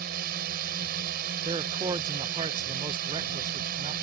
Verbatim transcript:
There are chords in the hearts of the most reckless which cannot